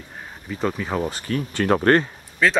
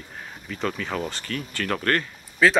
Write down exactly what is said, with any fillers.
Witold Michałowski. Dzień dobry. Witam.